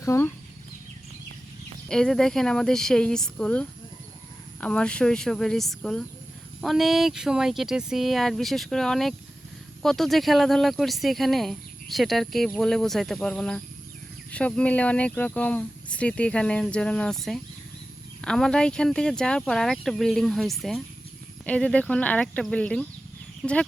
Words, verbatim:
দেখুন এই যে দেখেন আমাদের সেই স্কুল, আমার শৈশবের স্কুল। অনেক সময় কেটেছি, আর বিশেষ করে অনেক কত যে খেলাধুলা করছি এখানে সেটা আর কি বলে বোঝাইতে পারবো না। সব মিলে অনেক রকম স্মৃতি এখানে জড়ানো আছে। আমরা এখান থেকে যাওয়ার পর আর একটা বিল্ডিং হয়েছে, এই যে দেখুন আর একটা বিল্ডিং। যাক